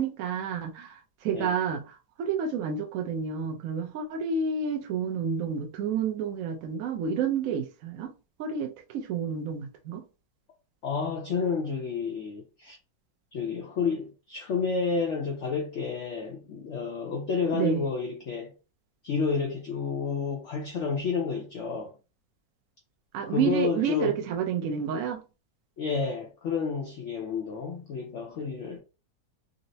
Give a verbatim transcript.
하니까 네. 제가 허리가 좀 안 좋거든요. 그러면 허리에 좋은 운동, 뭐 등 운동이라든가 뭐 이런 게 있어요? 허리에 특히 좋은 운동 같은 거? 아, 저는 저기, 저기, 허리, 처음에는 좀 가볍게, 어, 네. 엎드려가지고 이렇게 뒤로 이렇게 쭉 발처럼 휘는 거 있죠. 아, 위에, 그거 위에서 이렇게 좀, 잡아당기는 거요? 예, 그런 식의 운동. 그러니까 허리를